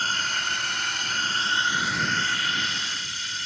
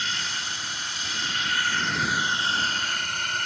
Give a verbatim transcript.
(no speech)